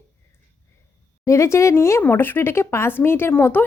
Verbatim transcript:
নেড়ে চেড়ে নিয়ে মটরশুঁটিটাকে পাঁচ মিনিটের মতো